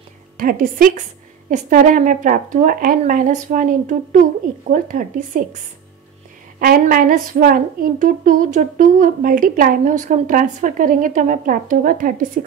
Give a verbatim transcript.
Thirty six. इस तरह हमें प्राप्त हुआ N minus one into two equal thirty six. N minus one into two, जो टू मल्टीप्लाई में उसको हम ट्रांसफ़र करेंगे तो हमें प्राप्त होगा थर्टी सिक्स